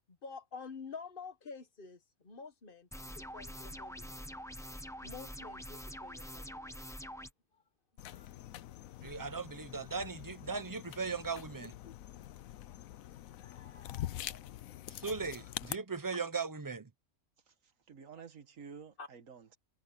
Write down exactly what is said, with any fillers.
But on normal cases, most men most men I don't believe that. Danny, you, Danny, you prefer younger women? Sule, do you prefer younger women? To be honest with you, I don't.